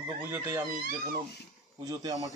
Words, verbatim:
দুর্গা পুজোতে আমি যে কোনো পুজোতে আমাকে